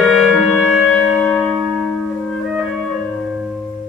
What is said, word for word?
(no speech)